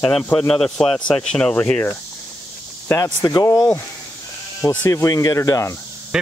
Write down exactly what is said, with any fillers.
and then put another flat section over here. That's the goal. We'll see if we can get her done.